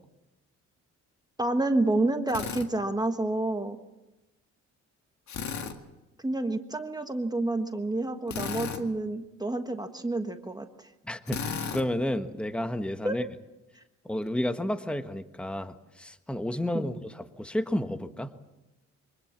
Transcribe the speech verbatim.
나는 먹는데 아끼지 않아서 그냥 입장료 정도만 정리하고 나머지는 너한테 맞추면 될 것 같아. 그러면은 내가 한 예산을 어, 우리가 삼 박 사 일 가니까 한 오십만 원 응. 정도 잡고 실컷 먹어볼까?